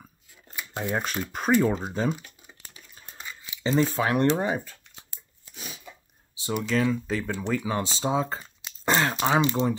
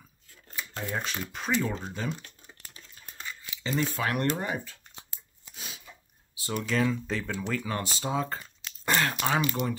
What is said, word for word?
I actually pre-ordered them, and they finally arrived. So again, they've been waiting on stock. I'm going